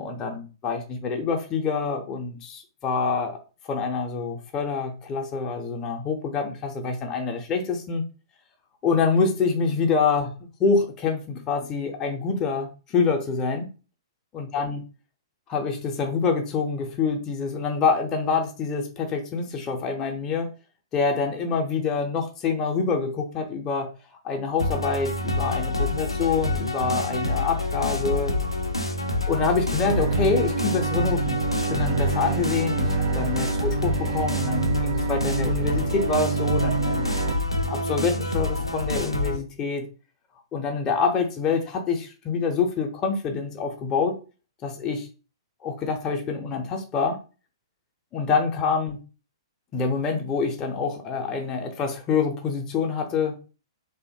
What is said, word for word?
Und dann war ich nicht mehr der Überflieger und war von einer so Förderklasse, also so 'ner hochbegabten Klasse, war ich dann einer der Schlechtesten. Und dann musste ich mich wieder hochkämpfen, quasi ein guter Schüler zu sein. Und dann habe ich das dann rübergezogen gefühlt, dieses und dann war dann war das dieses Perfektionistische auf einmal in mir, der dann immer wieder noch zehnmal rübergeguckt hat über eine Hausarbeit, über eine Präsentation, über eine Abgabe. Und dann habe ich gemerkt: „Okay, ich kriege bessere Noten.“ Ich bin dann besser angesehen, ich habe dann mehr Zuspruch bekommen, dann ging's weiter in der Universität war es so, dann Absolventenstatus von der Universität. Und dann in der Arbeitswelt hatte ich schon wieder so viel Confidence aufgebaut, dass ich auch gedacht habe, ich bin unantastbar. Und dann kam der Moment, wo ich dann auch, äh, eine etwas höhere Position hatte